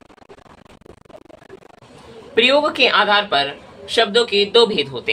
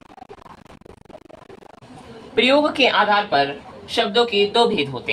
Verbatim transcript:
प्रयोग के आधार पर शब्दों के दो भेद होते हैं।